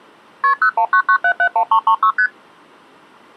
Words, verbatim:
(no speech)